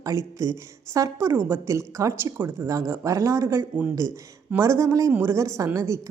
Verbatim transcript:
அளித்து சர்ப்ப ரூபத்தில் காட்சி கொடுத்ததாக வரலாறுகள் உண்டு. மருதமலை முருகர் சன்னதிக்கு